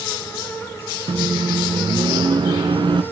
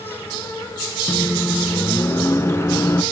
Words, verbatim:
(no speech)